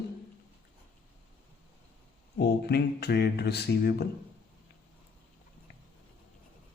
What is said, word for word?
opening trade receivable,